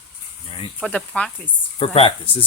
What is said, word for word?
Right. For the practice. For right. practice. This